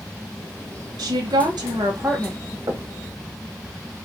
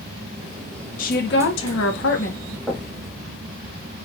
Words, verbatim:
She had gone to her apartment.